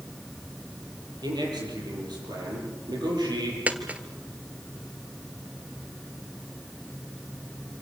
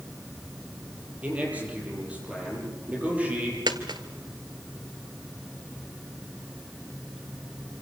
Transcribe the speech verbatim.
In executing this plan, negotiate